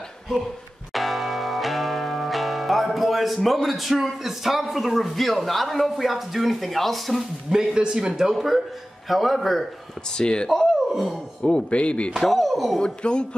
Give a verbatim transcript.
Alright boys, moment of truth. It's time for the reveal. Now I don't know if we have to do anything else to make this even doper. However, let's see it. Oh! Oh baby. Don't, oh. don't put